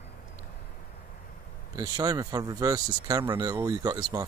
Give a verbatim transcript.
It'd be a shame if I reverse this camera and all you got is my